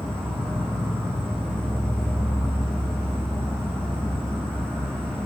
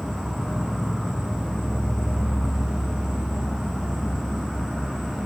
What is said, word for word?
(no speech)